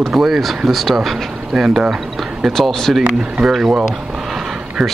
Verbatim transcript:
with glaze, this stuff, and uh, it's all sitting very well.